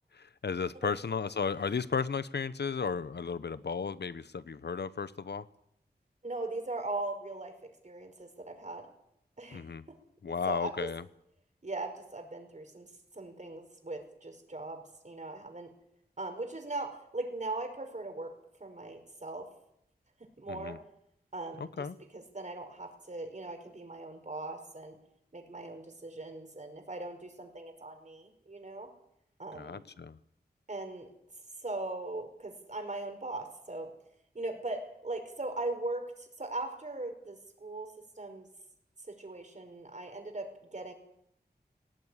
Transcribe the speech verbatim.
Is this personal? So are these personal experiences or a little bit of both? Maybe stuff you've heard of, first of all? No, these are all real life experiences that I've had. Mhm. So Wow, I've just, okay. yeah, I've just, I've been through some, some things with just jobs, you know, I haven't, um, which is now, like now I prefer to work for myself more, Mhm. um, Okay. just because then I don't have to, you know, I can be my own boss and make my own decisions. And if I don't do something, it's on me, you know? Um, Gotcha. and so, because I'm my own boss, so, you know, but like, so I worked, so after the school systems situation, I ended up getting